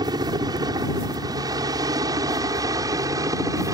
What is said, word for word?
(no speech)